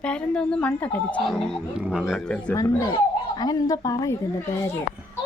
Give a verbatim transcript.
പേരെന്തോന്ന് മണ്ടക്കരിച്ച മണ്ട അങ്ങനെ എന്തോ പറ ഇതിന്റെ പേര്